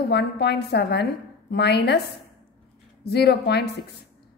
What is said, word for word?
one point seven minus zero point six.